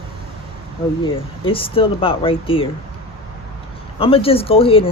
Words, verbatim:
Oh yeah, it's still about right there. I'm gonna just go ahead and